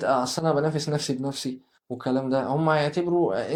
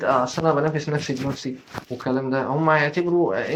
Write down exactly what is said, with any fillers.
اصل انا بنافس نفسي بنفسي والكلام ده، هم يعتبروا